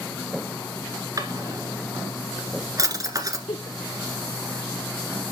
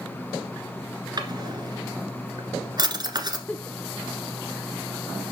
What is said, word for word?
(no speech)